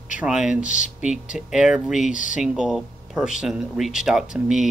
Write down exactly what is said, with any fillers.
try and speak to every single person that reached out to me